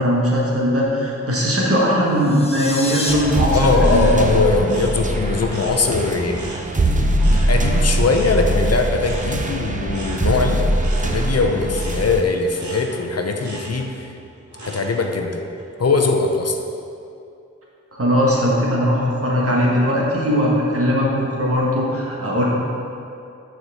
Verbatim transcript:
المسلسل ده، بس شكله احلى من يوميات زوج اه معاصر اه تقريبا. هو يوميات زوج زوج معاصر يعني قديم شوية، لكن اللعبة ده جديد. ونوع الكوميديا والإفيهات الإفيهات والحاجات اللي فيه هتعجبك جدا. هو ذوقك أصلا. خلاص لو كده انا هروح اتفرج عليه دلوقتي وهبكلمك بكره برضه اقول